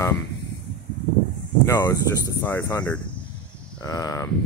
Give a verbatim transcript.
Um, no, it's just a five hundred. Um,